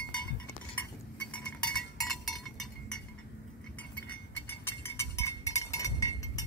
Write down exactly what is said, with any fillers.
(no speech)